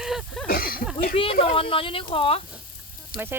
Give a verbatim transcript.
อุ้ยพี่นอนนอนอยู่ในคอไม่ใช่